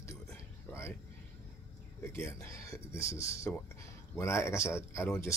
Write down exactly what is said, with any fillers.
do it, right? Again, this is so when I, like I said, I don't just